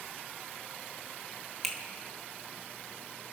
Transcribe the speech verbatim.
(no speech)